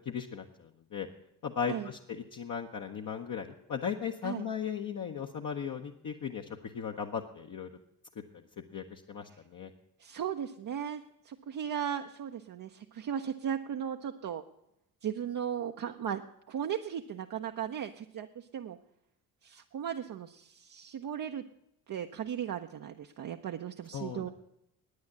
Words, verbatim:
厳しくなっちゃうので、ま、倍はい。としていちまんからにまんぐらい、ま、だいたいさんはい。まんえん以内に収まるようにっていう風には食費は頑張って色々作ったり節約してましたね。そうですね。食費がそうですよね。食費は節約のちょっと、自分のかま、光熱費ってなかなかね、節約しても、そこまでその絞れるって限りがあるじゃないですか。やっぱりどうしても水道そうなん